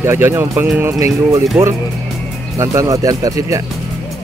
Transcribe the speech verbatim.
Jauh-jauhnya mempeng minggu libur nonton latihan Persibnya.